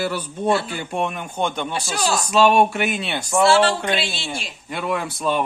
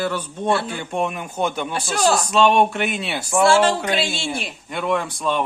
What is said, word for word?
Розборки повним ходом. Ну, слава Україні! Слава, слава Україні! Україні! Героям слава!